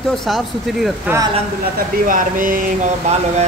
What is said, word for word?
तो साफ सुथरी रखते हो? हाँ अल्हम्दुलिल्लाह, तब भी वार्मिंग और बाल वगैरह